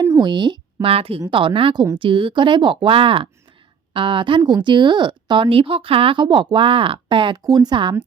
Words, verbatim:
นหุยมาถึงต่อหน้าขงจื้อก็ได้บอกว่าท่านขงจื้อตอนนี้พ่อค้าเขาบอกว่าแปดคูณสาม